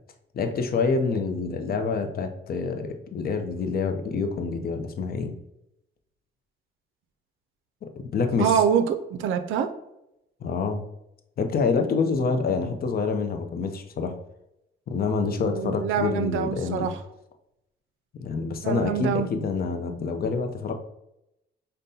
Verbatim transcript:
لعبت شوية من اللعبة بتاعت اللي هي دي اللي هي يوكونج دي، ولا اسمها ايه؟ بلاك اه ميس. ووك انت لعبتها؟ اه، لعبت لعبت جزء صغير يعني، حتة صغيرة منها ما كملتش بصراحة. انا ما عنديش وقت اتفرج كتير لعبة جامدة أوي الايام دي. الصراحة. يعني بس لعبة انا جامدة اكيد أوي. اكيد انا لو جالي وقت فراغ